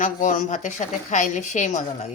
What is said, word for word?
গরম ভাতের সাথে খাইলে সেই মজা লাগে।